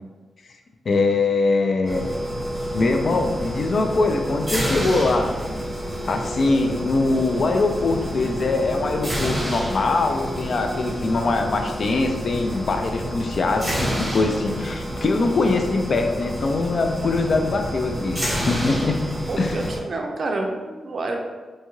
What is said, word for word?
É... Meu irmão, me diz uma coisa, quando você chegou lá, assim, no aeroporto deles, é, é um aeroporto normal, ou tem aquele clima mais, mais tenso, tem barreiras policiais, coisa assim, que eu não conheço de perto, né? Então a curiosidade bateu aqui. Não, cara,